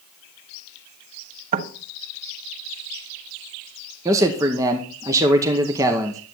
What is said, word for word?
No, said Ferdinand. I shall return to the Catalans.